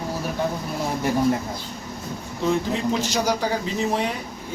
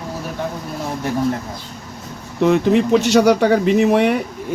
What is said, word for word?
ওদের কাগজ মনে হয় বেগম লেখা আছে। তো তুমি পঁচিশ হাজার টাকার বিনিময়ে